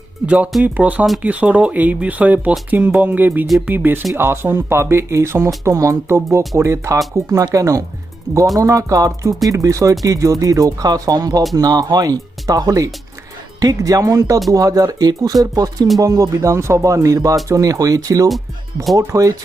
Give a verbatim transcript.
যতই প্রশান্ত কিশোরও এই বিষয়ে পশ্চিমবঙ্গে বিজেপি বেশি আসন পাবে এই সমস্ত মন্তব্য করে থাকুক না কেন, গণনা কারচুপির বিষয়টি যদি রোখা সম্ভব না হয় তাহলে ঠিক যেমনটা দু হাজার একুশের পশ্চিমবঙ্গ বিধানসভা নির্বাচনে হয়েছিল, ভোট হয়েছিল